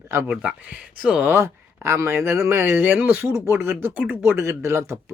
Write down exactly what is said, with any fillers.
அப்படி தான். ஸோ ஆமாம் இந்த என்னமோ சூடு போட்டுக்கிறது குட்டு போட்டுக்கிறதுலாம் தப்பு.